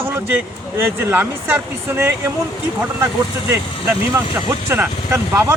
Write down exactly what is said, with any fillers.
হলো যে যে লামিসার পিছনে এমন কি ঘটনা ঘটছে যে এটা মীমাংসা হচ্ছে না, কারণ বাবার